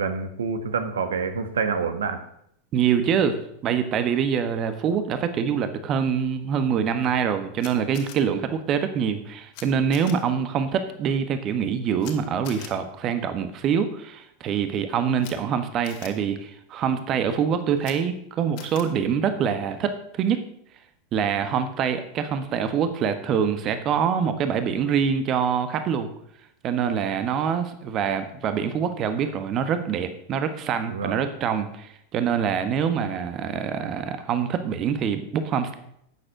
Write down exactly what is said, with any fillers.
gần khu trung tâm có cái homestay nào ổn ạ? Nhiều chứ, bởi vì tại vì bây giờ là Phú Quốc đã phát triển du lịch được hơn hơn mười năm nay rồi, cho nên là cái cái lượng khách quốc tế rất nhiều. Cho nên nếu mà ông không thích đi theo kiểu nghỉ dưỡng mà ở resort sang trọng một xíu thì thì ông nên chọn homestay. Tại vì homestay ở Phú Quốc tôi thấy có một số điểm rất là thích. Thứ nhất là homestay các homestay ở Phú Quốc là thường sẽ có một cái bãi biển riêng cho khách luôn, cho nên là nó và và biển Phú Quốc thì ông biết rồi, nó rất đẹp, nó rất xanh và nó rất trong, cho nên là nếu mà ông thích biển thì book homestay